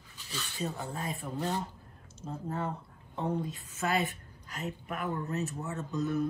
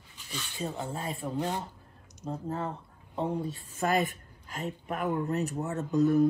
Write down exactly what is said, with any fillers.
is still alive and well, but now only five high power range water balloons